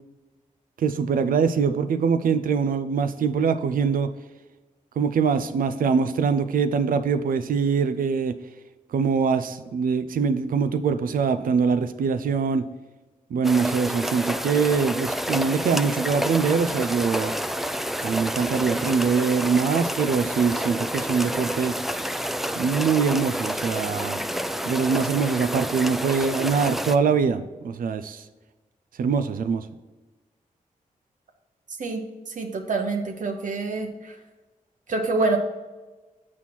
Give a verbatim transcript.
que es súper agradecido porque como que entre uno más tiempo le va cogiendo, como que más, más te va mostrando qué tan rápido puedes ir, eh, cómo vas, de- si me ent- cómo tu cuerpo se va adaptando a la respiración. Bueno, no sé, yo siento que es, uno le queda mucho para aprender, o sea, yo, a mí me encantaría aprender más, pero sí, siento que son deportes muy hermosos, o sea, de los más hermosos, aparte uno puede nadar toda la vida, o sea, es, es hermoso, es hermoso. Sí, sí, totalmente. Creo que, creo que bueno.